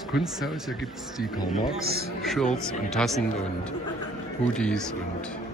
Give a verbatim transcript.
Kunsthaus, hier gibt es die Karl Marx Shirts und Tassen und Hoodies und